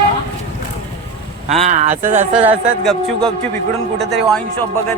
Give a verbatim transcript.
हा असंच असंच असंच गपचूप गपचूप इकडून कुठेतरी वाईन शॉप बघत